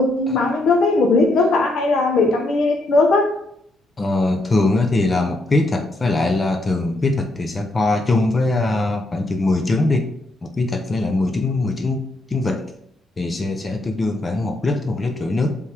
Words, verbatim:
bao nhiêu nước ấy, một lít nước hả hay là bảy trăm ml nước á? Ờ, thường á thì là một ký thịt, với lại là thường ký thịt thì sẽ kho chung với ờ, khoảng chừng mười trứng đi. Một ký thịt với lại mười trứng mười trứng trứng vịt thì sẽ sẽ tương đương khoảng một lít một lít rưỡi nước.